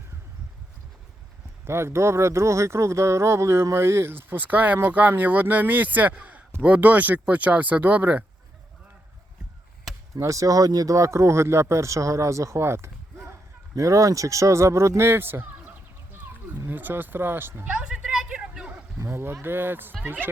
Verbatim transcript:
Так, добре, другий круг дороблюємо і спускаємо камні в одне місце, бо дощик почався, добре? На сьогодні два круги для першого разу хватить. Мірончик, що, забруднився? Нічого страшного. Я вже третій роблю. Молодець.